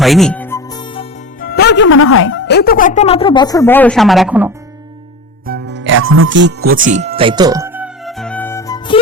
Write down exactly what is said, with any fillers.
হয়নি? তোর কি মনে হয় এই তো কয়েকটা মাত্র বছর বয়স আমার এখনো? এখনো কি কচি তাই তো?